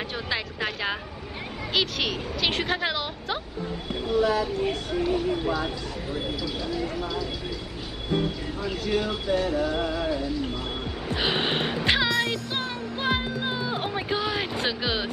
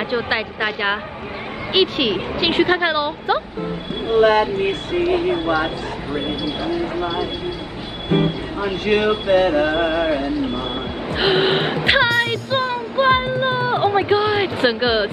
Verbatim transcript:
就带着大家一起进去看看喽，走。Let me see what on Jupiter and Mars. 太壮观了 ！Oh my god， 整个。